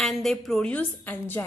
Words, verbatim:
and they produce enzyme.